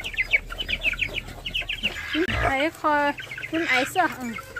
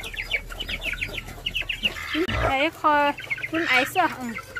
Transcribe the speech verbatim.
Đấy kho luôn ấy sợ.